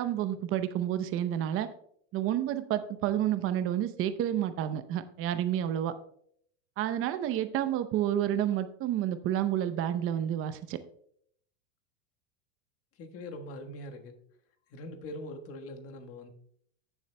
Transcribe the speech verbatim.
ஆறாம் வகுப்பு படிக்கும்போது சேர்ந்தனால, இந்த ஒன்பது, பத்து, பதினொன்று, பன்னிரண்டு வந்து சேர்க்கவே மாட்டாங்க. யாரையுமே அவ்வளவா. அதனால இந்த எட்டாம் வகுப்பு ஒரு வருடம் மட்டும் அந்த புல்லாங்குழல் பேண்ட்ல வந்து வாசிச்சேன். கேட்கவே ரொம்ப அருமையா இருக்கு. இரண்டு பேரும் ஒரு துறையில இருந்து நம்ம வந்து